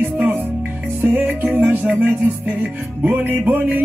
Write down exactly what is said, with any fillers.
Sé qu'il n'a jamais existé. Boni, boni.